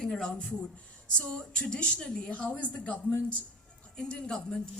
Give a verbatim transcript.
around food. So traditionally, how is the government, Indian government